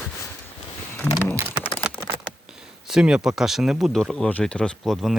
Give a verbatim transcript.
Ну, цим я поки що не буду ложити розплод. Вони